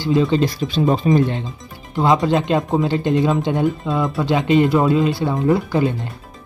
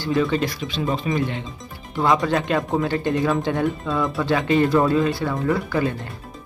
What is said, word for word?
इस वीडियो के description box में मिल जाएगा। तो वहाँ पर जाके आपको मेरे टेलीग्राम चैनल पर जाके ये जो ऑडियो है इसे डाउनलोड कर लेना है।